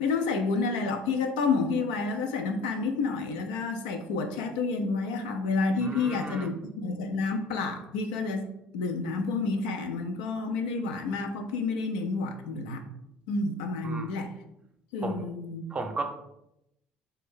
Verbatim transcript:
ไม่ต้องใส่วุ้นอะไรหรอกพี่ก็ต้มของพี่ไว้แล้วก็ใส่น้ำตาลนิดหน่อยแล้วก็ใส่ขวดแช่ตู้เย็นไว้อะค่ะเวลาที่อืพี่อยากจะดื่มมใส่น้ำเปล่าพี่ก็จะดื่มน้ำพวกนี้แทนมันก็ไม่ได้หวานมากเพราะพี่ไม่ได้เน้นหวานอยู่ละอืมประมาณอืมนี้แหละคือผมผมก็